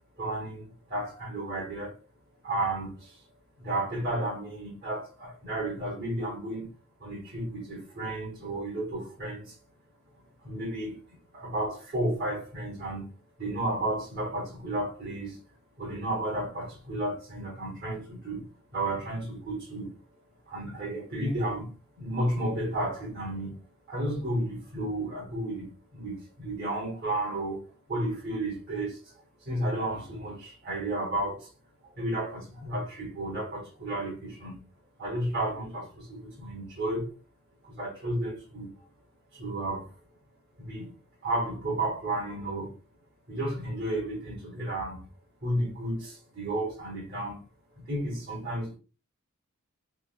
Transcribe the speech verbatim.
turning that kind of idea, and there are better than me in that in that regard. Maybe I'm going on a trip with a friend or a lot of friends, maybe about four or five friends, and they know about that particular place, or they know about that particular thing that I'm trying to do, that we're trying to go to, and I believe they are much more better at it than me. I just go with the flow. I go with the, with, with their own plan or what they feel is best. Since I don't have so much idea about maybe that particular trip or that particular location, I just try as much as possible to enjoy because I trust them to to have we have the proper planning or we just enjoy everything together and put the goods, the ups and the down. I think it's sometimes